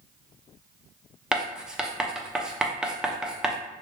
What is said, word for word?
(no speech)